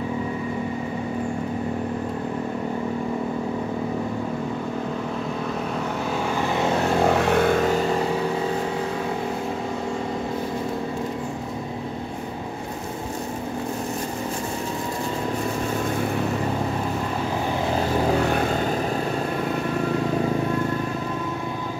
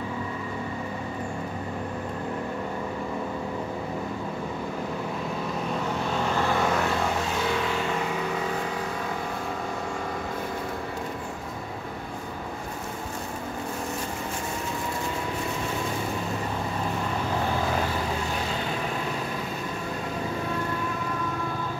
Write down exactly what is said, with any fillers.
(no speech)